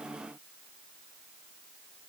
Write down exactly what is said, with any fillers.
(no speech)